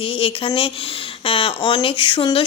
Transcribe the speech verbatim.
এখানে অনেক সুন্দর